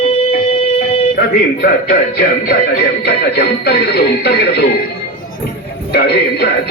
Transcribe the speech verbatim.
తదిం తత జం తత జం తత జం తరగదు తరగదు తదిం తత